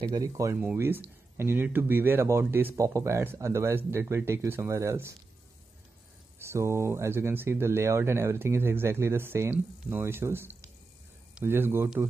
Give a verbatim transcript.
category called movies, and you need to beware about these pop-up ads, otherwise that will take you somewhere else. So as you can see, the layout and everything is exactly the same, no issues. We'll just go to